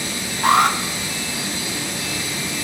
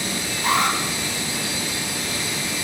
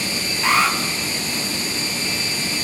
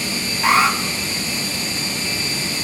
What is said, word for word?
(no speech)